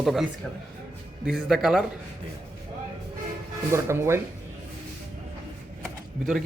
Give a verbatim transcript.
This color. This is the color. সুন্দর একটা mobile ভিতরে